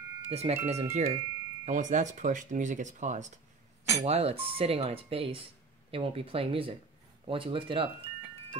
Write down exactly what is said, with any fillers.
this mechanism here, and once that's pushed, the music gets paused. So while it's sitting on its base, it won't be playing music. But once you lift it up, the